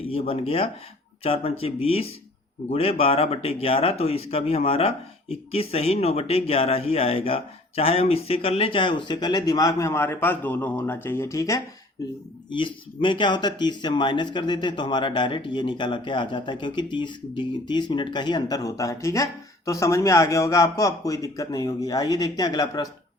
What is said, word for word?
ये बन गया चार पंचे बीस गुणे बारह बटे ग्यारह, तो इसका भी हमारा इक्कीस सही नौ बटे ग्यारह ही आएगा। चाहे हम इससे कर ले चाहे उससे कर ले, दिमाग में हमारे पास दोनों होना चाहिए, ठीक है। इसमें क्या होता है, तीस से माइनस कर देते हैं तो हमारा डायरेक्ट ये निकल के आ जाता है, क्योंकि तीस तीस मिनट का ही अंतर होता है, ठीक है। तो समझ में आ गया होगा आपको, अब कोई दिक्कत नहीं होगी। आइए देखते हैं अगला प्रश्न।